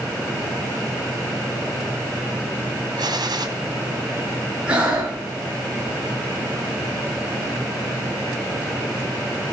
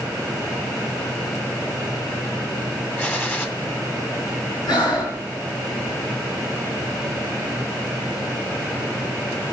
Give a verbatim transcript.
(no speech)